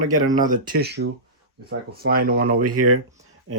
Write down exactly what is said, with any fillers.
I'm gonna get another tissue if I could find one over here.